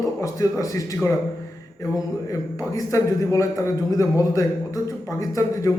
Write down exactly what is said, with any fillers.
অস্থিরতার সৃষ্টি করা এবং পাকিস্তান যদি বলা হয় তারা জঙ্গিদের মদত দেয়, অথচ পাকিস্তান যে